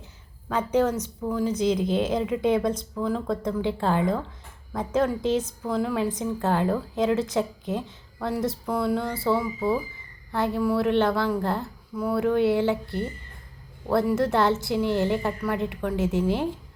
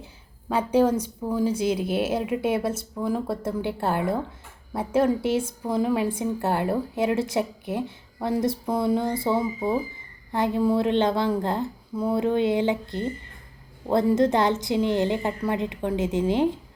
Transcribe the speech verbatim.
ಮತ್ತು ಒಂದು ಸ್ಪೂನು ಜೀರಿಗೆ, ಎರಡು ಟೇಬಲ್ ಸ್ಪೂನು ಕೊತ್ತಂಬರಿ ಕಾಳು, ಮತ್ತು ಒಂದು ಟೀ ಸ್ಪೂನು ಮೆಣಸಿನಕಾಳು, ಎರಡು ಚಕ್ಕೆ, ಒಂದು ಸ್ಪೂನು ಸೋಂಪು, ಹಾಗೆ ಮೂರು ಲವಂಗ, ಮೂರು ಏಲಕ್ಕಿ, ಒಂದು ದಾಲ್ಚಿನ್ನಿ ಎಲೆ ಕಟ್ ಮಾಡಿ ಇಟ್ಕೊಂಡಿದ್ದೀನಿ.